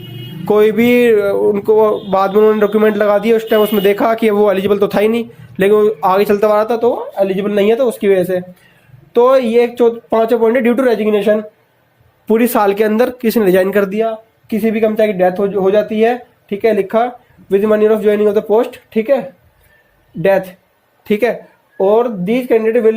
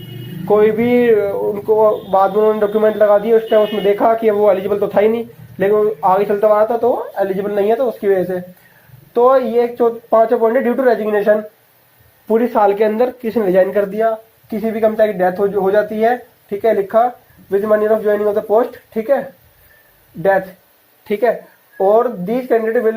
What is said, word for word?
कोई भी उनको बाद में उन्होंने डॉक्यूमेंट लगा दिए, उस टाइम उसमें देखा कि वो एलिजिबल तो था ही नहीं, लेकिन वो आगे चलता आ रहा था तो एलिजिबल नहीं है, तो उसकी वजह से। तो ये जो पाँचों पॉइंट है, ड्यू टू रेजिग्नेशन, पूरी साल के अंदर किसी ने रिजाइन कर दिया, किसी भी कर्मचारी की डेथ हो, हो जाती है, ठीक है, लिखा with one year of joining of the post, ठीक है, डेथ, ठीक है, और दीज कैंडिडेट विल